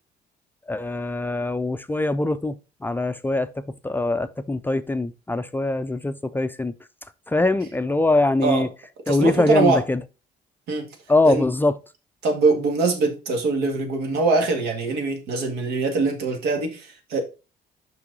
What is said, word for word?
آه وشوية بوروتو، على شوية اتاك اوف اتاك اون تايتن، على شوية جوجوتسو كايسن. فاهم اللي هو يعني اه تصنيف توليفة جامدة متنوع. كده. مم. اه إن- بالظبط. طب بمناسبة سولو ليفلنج، ومن هو آخر يعني انمي نزل من الانميات اللي انت قلتها دي،